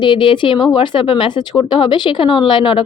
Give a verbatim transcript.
দিয়ে দিয়েছি, ইমো হোয়াটসঅ্যাপে মেসেজ করতে হবে, সেখানে অনলাইন অর্ডার